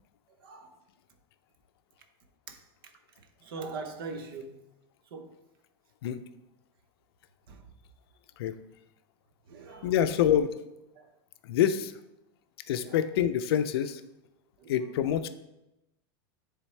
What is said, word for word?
So that's the issue. So Okay. Yeah, so this respecting differences, it promotes